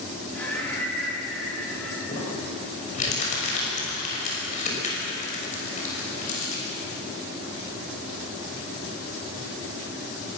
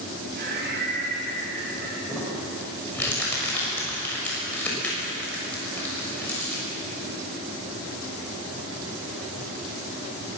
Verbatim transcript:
(no speech)